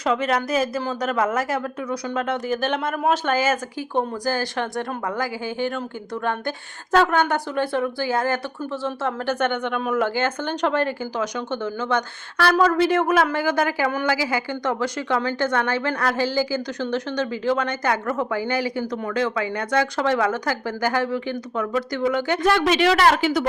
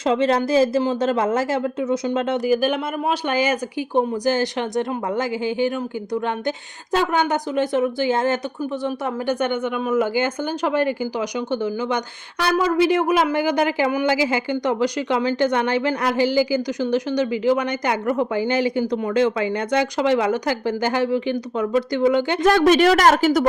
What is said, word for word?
সবই রান্ধি একদম মধ্যে ভালো লাগে, আবার একটু রসুন বাটাও দিয়ে দিলাম আর মশলা আছে কি কম যে যেরকম ভালো লাগে সেইরকম কিন্তু রান্ধতে। যাক রান্ধা চুলোয় চড়ুক যে আর এতক্ষণ পর্যন্ত আমরা যারা যারা মোর লগে আসলেন সবাই কিন্তু অসংখ্য ধন্যবাদ। আর মোর ভিডিওগুলো আপনাদের দ্বারা কেমন লাগে হ্যাঁ কিন্তু অবশ্যই কমেন্টে জানাইবেন। আর হেললে কিন্তু সুন্দর সুন্দর ভিডিও বানাইতে আগ্রহ পাই না, এলে কিন্তু মোড়েও পাই না। যাক সবাই ভালো থাকবেন, দেখা হইব কিন্তু পরবর্তী ব্লগে। যাক ভিডিওটা আর কিন্তু